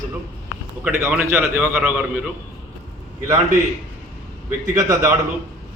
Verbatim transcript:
ఒకటి గమనించాలి దివాకర్ రావు గారు, మీరు ఇలాంటి వ్యక్తిగత దాడులు